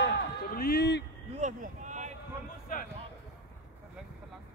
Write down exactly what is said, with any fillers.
Chabli.